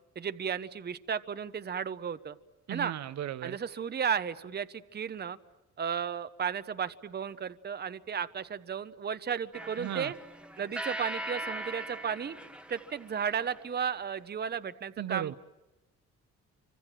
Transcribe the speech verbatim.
त्याच्या बियाण्याची विष्ठा करून ते झाड उगवतं, है ना? हां, आणि बरोबर. जसं सूर्य आहे, सूर्याची किरणं अ, पाण्याचं बाष्पीभवन करतं आणि ते आकाशात जाऊन वर्षाऋतू करून ते हां, नदीचं पाणी किंवा समुद्राचं पाणी प्रत्येक झाडाला किंवा अ, जीवाला भेटण्याचं काम बरोबर.